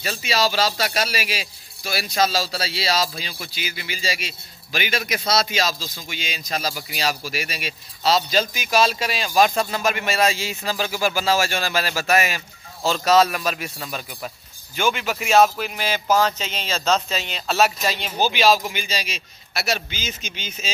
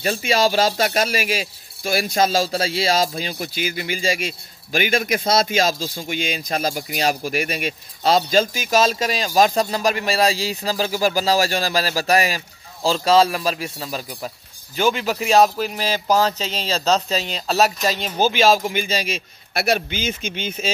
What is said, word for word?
जल्दी आप राब्ता कर लेंगे तो इंशाअल्लाह ताला ये आप भाइयों को चीज़ भी मिल जाएगी। ब्रीडर के साथ ही आप दोस्तों को ये इंशाल्लाह बकरियां आपको दे देंगे। आप जल्दी कॉल करें। व्हाट्सअप नंबर भी मेरा यही इस नंबर के ऊपर बना हुआ है जो है मैंने बताए हैं, और कॉल नंबर भी इस नंबर के ऊपर। जो भी बकरी आपको इनमें पाँच चाहिए या दस चाहिए अलग चाहिए वो भी आपको मिल जाएंगे। अगर बीस की बीस